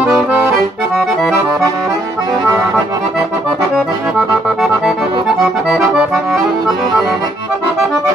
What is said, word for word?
(no speech)